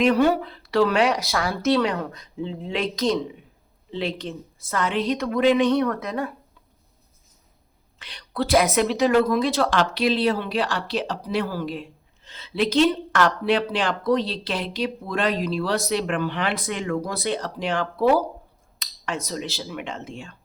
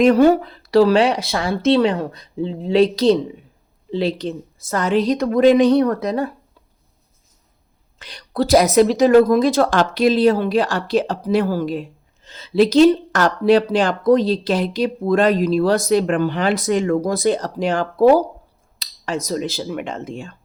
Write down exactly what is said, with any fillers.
हूँ तो मैं शांति में हूँ, लेकिन लेकिन सारे ही तो बुरे नहीं होते ना। कुछ ऐसे भी तो लोग होंगे जो आपके लिए होंगे, आपके अपने होंगे, लेकिन आपने अपने आप को ये कह के पूरा यूनिवर्स से, ब्रह्मांड से, लोगों से अपने आप को आइसोलेशन में डाल दिया।